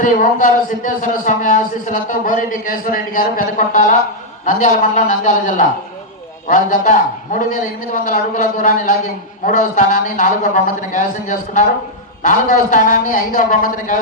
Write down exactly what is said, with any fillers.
శ్రీ ఓంకార సిద్ధేశ్వర స్వామి ఆశీస్సులతో బోరెడ్డి కేశవరెడ్డి గారు పెదకొట్టాల నంద్యాల మండలం నంద్యాల జిల్లా వారి జత మూడు వేల ఎనిమిది వందల అడుగుల దూరాన్ని లాగి మూడవ స్థానాన్ని నాలుగవ బహుమతిని కైవసం చేసుకున్నారు. నాలుగవ స్థానాన్ని ఐదవ బహుమతిని